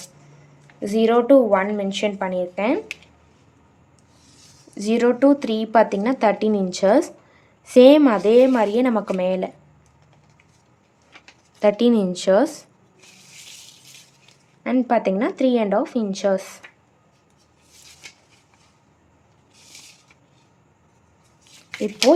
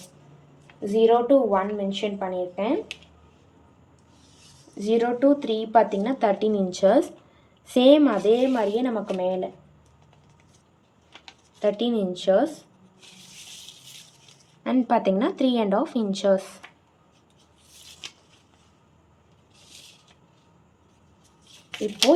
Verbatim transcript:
Zero to one mention பண்ணியிருக்கேன். Zero to three பார்த்திங்கன்னா thirteen inches. Same அதே மாதிரியே நமக்கு மேலே தேர்ட்டீன் இன்ச்சஸ் அண்ட் பார்த்திங்கன்னா த்ரீ அண்ட் ஆஃப் இன்ச்சஸ். இப்போது